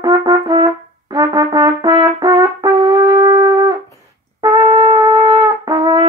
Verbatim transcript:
(no speech)